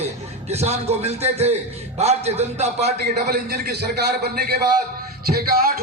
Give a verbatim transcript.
किसान को मिलते थे। भारतीय जनता पार्टी के डबल इंजन की सरकार बनने के बाद छह का आठ